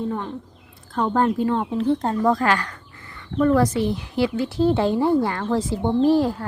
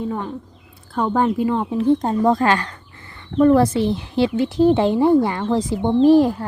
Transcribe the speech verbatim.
พี่น้องเขาบ้านพี่น้องเป็นคือกันบ่ค่ะบ่รู้ว่าสิเฮ็ดวิธีใดในหยังข่อยสิบ่มีค่ะ